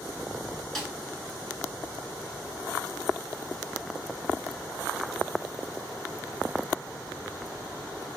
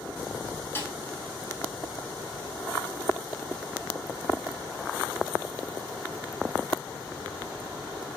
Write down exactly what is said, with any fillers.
(no speech)